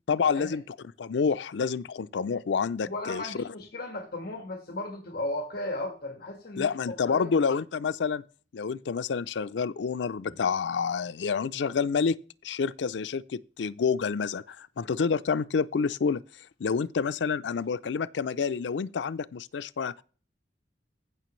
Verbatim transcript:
طبعًا لازم فاهم؟ تكون طموح، لازم تكون طموح وعندك وأنا ما عنديش شغل. مشكلة إنك طموح، بس برضه تبقى واقعي أكتر، بحيث إن لأ، ما أنت الواقعية برضه لو أنت مثلًا لو أنت مثلًا شغال owner بتاع، يعني لو أنت شغال مَلِك شركة زي شركة جوجل مثلًا، ما أنت تقدر تعمل كده بكل سهولة. لو أنت مثلًا، أنا باكلمك كمجالي، لو أنت عندك مستشفى